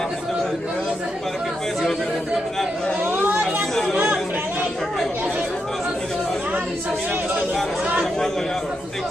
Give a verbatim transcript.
para que pueda ser fenomenal. Aquí